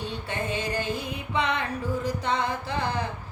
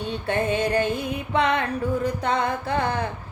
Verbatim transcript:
कह रही पांडुरता का